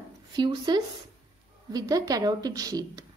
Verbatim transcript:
fuses with the carotid sheath.